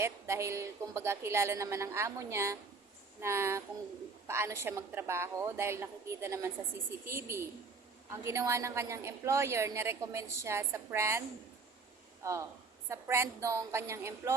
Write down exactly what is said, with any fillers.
dahil kumbaga kilala naman ng amo niya na kung paano siya magtrabaho dahil nakikita naman sa C C T V. Ang ginawa ng kanyang employer, nirecommend siya sa friend, oh, sa friend ng kanyang employer.